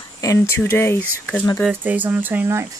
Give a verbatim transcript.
in two days because my birthday's on the twenty-ninth.